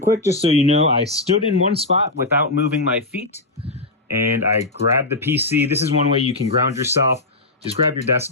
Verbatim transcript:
Quick, just so you know, I stood in one spot without moving my feet, and I grabbed the P C. This is one way you can ground yourself. Just grab your desk